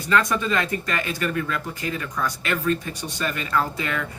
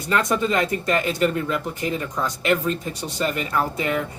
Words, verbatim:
It's not something that I think that it's going to be replicated across every Pixel seven out there.